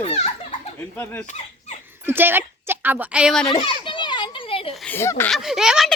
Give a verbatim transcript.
ఏమన్నాడు ఏమంట